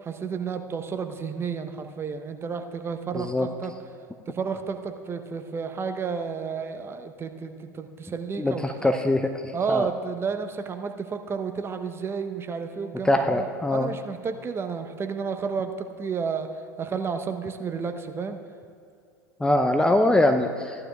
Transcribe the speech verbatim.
حسيت انها بتعصرك ذهنيا حرفيا، يعني انت رايح تفرغ بالظبط. طاقتك تفرغ طاقتك في في في حاجه ت- ت- ت- تسليك او بتفكر فيها اه اه تلاقي نفسك عمال تفكر وتلعب ازاي ومش عارف ايه والكلام ده كله. بتحرق انا مش اه محتاج كده، انا محتاج ان انا اخرج طاقتي، آه، اخلي اعصاب جسمي ريلاكس، فاهم؟ اه لا هو يعني